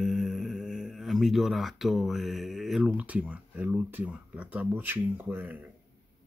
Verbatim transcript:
è migliorato, è, è l'ultima, è l'ultima, la Tabo cinque